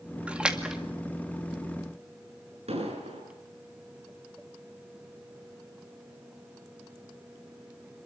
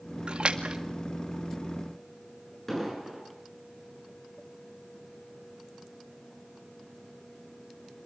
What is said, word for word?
(no speech)